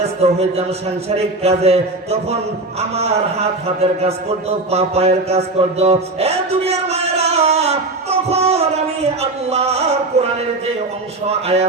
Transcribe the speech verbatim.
ব্যস্ত হইতাম সাংসারিক কাজে, তখন আমার হাত হাতের কাজ করতো, পা পায়ের কাজ করতো। এ দুনিয়ার মায়েরা, তখন আমি আল্লাহর কোরআনের যে অংশ আয়াত